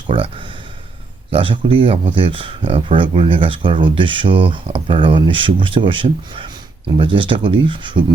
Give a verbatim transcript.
করা। আশা করি আমাদের প্রোডাক্টগুলো নিয়ে কাজ করার উদ্দেশ্য আপনারা নিশ্চয়ই বুঝতে পারছেন। আমরা চেষ্টা করি